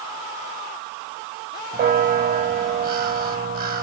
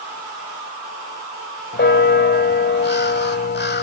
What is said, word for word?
(no speech)